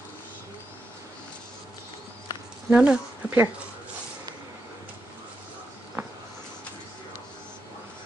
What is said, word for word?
No, no, up here.